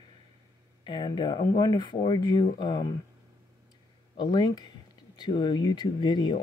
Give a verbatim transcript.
And uh, I'm going to forward you um, a link to a YouTube video